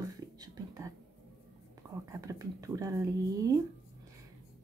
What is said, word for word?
Deixa eu pintar, colocar pra pintura ali.